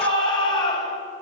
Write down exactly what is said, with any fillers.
(no speech)